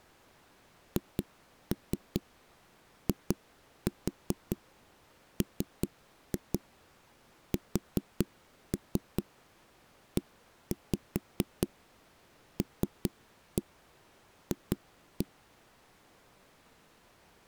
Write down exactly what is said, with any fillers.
(no speech)